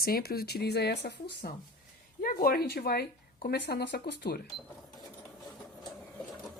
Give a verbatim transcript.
sempre utiliza essa função. E agora a gente vai começar a nossa costura.